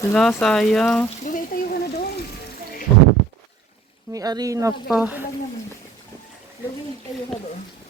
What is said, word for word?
Wala, sayang. Hindi, tayo ka na doon. May arena pa. Lugi, tayo ka doon.